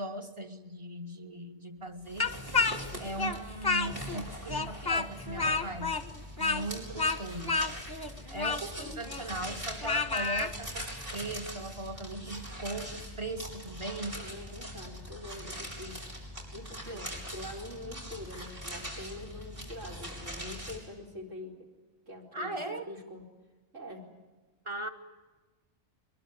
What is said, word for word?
gosta de, de, de fazer. É fácil, é um... é fácil, é fácil, é é o cuscuz tradicional, só que ela coloca queijo, ela coloca leite de coco fresco também. Lá não mistura, mas tem uma misturada. Eu não sei essa receita aí, que é a ah, é? É. Ah.